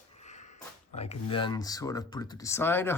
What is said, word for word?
I can then sort of put it to the side.